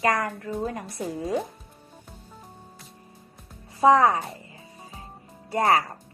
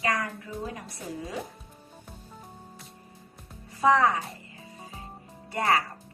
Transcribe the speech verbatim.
การรู้หนังสือ five ดาบ